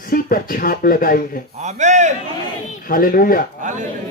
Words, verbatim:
उसी पर छाप लगाई है। आमीन, हालेलुया।